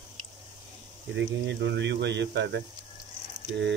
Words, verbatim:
ये देखेंगे डोनरियों का ये फ़ायदा है कि